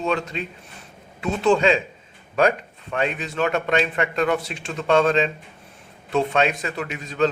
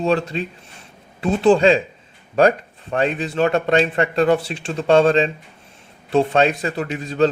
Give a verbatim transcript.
और three, to तो है but five is not a prime factor of six to the power N, तो five से तो डिविजिबल